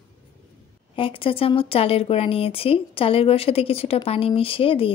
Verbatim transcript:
এক চা চামচ চালের গুঁড়া নিয়েছি, চালের গুঁড়ার সাথে কিছুটা পানি মিশিয়ে দিয়ে